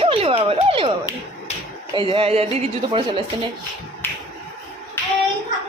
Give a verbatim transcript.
ওলে বাবা ওলে বাবা এই যে দিদির জুতো পরে চলে এসছে নে